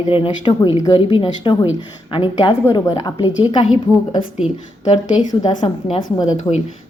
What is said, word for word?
नष्ट होईल, गरिबी नष्ट होईल आणि त्याचबरोबर आपले जे काही भोग असतील तर ते सुद्धा संपण्यास मदत होईल.